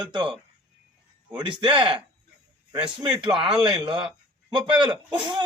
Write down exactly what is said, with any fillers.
తో ఓడిస్తే press meet లో online లో ముప్పై వేలు